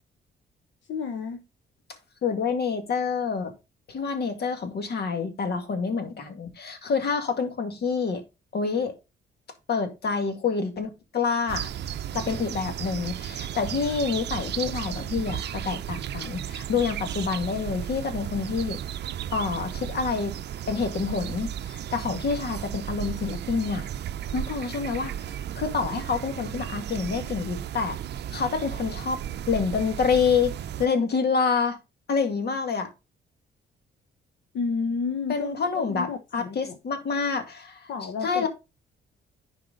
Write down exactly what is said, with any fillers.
ใช่ไหมคือด้วยเนเจอร์พี่ว่าเนเจอร์ของผู้ชายแต่ละคนไม่เหมือนกันคือถ้าเขาเป็นคนที่โอ๊ยเปิดใจคุยเป็นกล้าจะเป็นอีกแบบหนึ่งแต่ที่นิสัยพี่ชายกับพี่อะจะแตกต่างกันดูอย่างปัจจุบันได้เลยพี่จะเป็นคนที่เอ่อคิดอะไรเป็นเหตุเป็นผลแต่ของพี่ชายจะเป็นอารมณ์ศิลปินอะน้องตองใช่ไหมว่าคือต่อให้เขาเป็นคนที่แบบอาเก่งเลขเก่งวิทย์แต่ เขาจะเป็นคนชอบเล่นดนตรีเล่นกีฬาอะไรอย่างนี้มากเลยอะอืมเป็นก็พ่อหนุ่มแบบเป็นแบบอาร์ติสศิลปะต์มากสายแบๆใช่แล้วบศิลป์